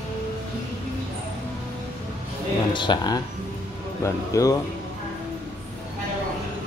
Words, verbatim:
Đền xã, đền Chúa.